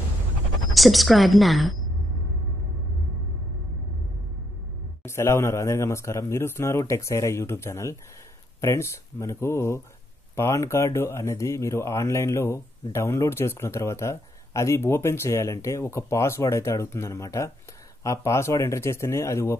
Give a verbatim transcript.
Subscribe now. ఎలా ఉన్నారు? అందరికీ నమస్కారం. మీరు చూస్తున్నారు tech Sye Raa YouTube channel. Friends, మనకు పాన్ కార్డు అనేది మీరు ఆన్లైన్లో డౌన్లోడ్ చేసుకున్న తర్వాత అది ఓపెన్ చేయాలంటే ఒక పాస్వర్డ్ అయితే అడుగుతుందన్నమాట. ఆ పాస్వర్డ్ ఎంటర్ చేస్తేనే అది